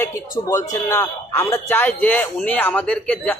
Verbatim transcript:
কিচ্ছু বলছেন না। আমরা চাই যে উনি আমাদেরকে